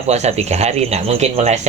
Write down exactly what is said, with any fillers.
puasa tiga hari, nah mungkin meleset